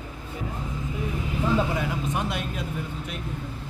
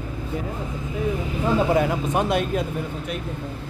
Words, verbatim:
ना ना पर है ना पसंद आई गया तो फिर सोचा ही